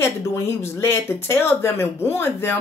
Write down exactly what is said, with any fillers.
had to do, and he was led to tell them and warn them